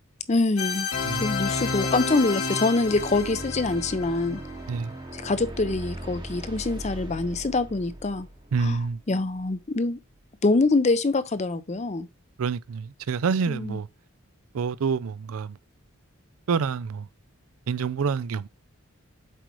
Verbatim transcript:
예. 저 뉴스 보고 깜짝 놀랐어요. 저는 이제 거기 쓰진 않지만 네. 제 가족들이 거기 통신사를 많이 쓰다 보니까 음. 야 요 너무 근데 심각하더라고요. 그러니깐요. 제가 사실은 음. 뭐 저도 뭔가 뭐 특별한 뭐 개인정보라는 게 없